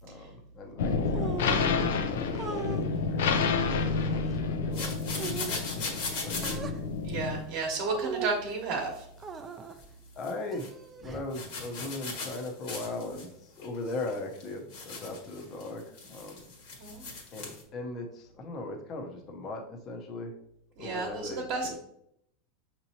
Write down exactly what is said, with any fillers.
Um, and I Yeah, yeah. So what kind of dog do you have? I, when I was, I was living in China for a while, and over there I actually adopted a dog. Um, and, and it's, I don't know, it's kind of just a mutt, essentially. Yeah, those are the best